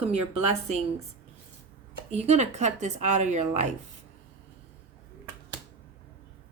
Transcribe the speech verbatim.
your blessings. You're going to cut this out of your life.